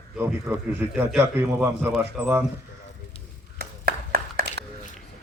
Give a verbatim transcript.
довгих років життя. Дякуємо вам за ваш талант.